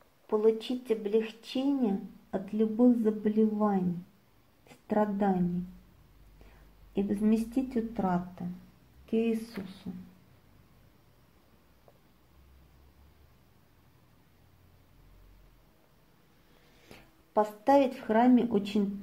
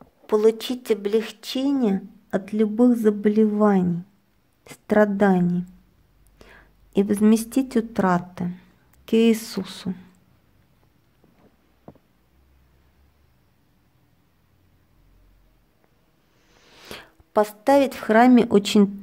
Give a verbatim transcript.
получить облегчение от любых заболеваний, страданий и возместить утраты к Иисусу. Поставить в храме очень